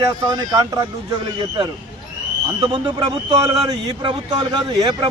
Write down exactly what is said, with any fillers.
చేస్తామని కాంట్రాక్ట్ ఉద్యోగులకు చెప్పారు. అంతకుముందు ప్రభుత్వాలు కాదు, ఈ ప్రభుత్వాలు కాదు, ఏ